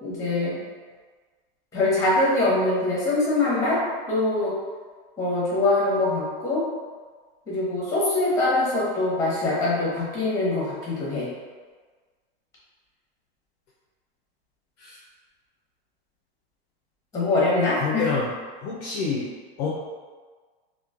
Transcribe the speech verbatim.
인제 별 자극이 없는 그냥 슴슴한 맛도 어 좋아하는 것 같고 그리고 소스에 따라서 또 맛이 약간 또 바뀌는 것 같기도 해. 너무 어렵나? 그러면 혹시 어